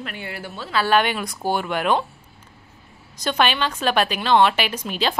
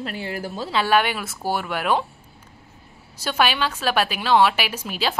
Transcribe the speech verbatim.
பண்ணி எழுதும்போது நல்லாவே உங்களுக்கு ஸ்கோர் வரும். ஸோ ஃபைவ் மார்க்ஸில் பார்த்தீங்கன்னா ஆர்டைட்டிஸ் மீடியா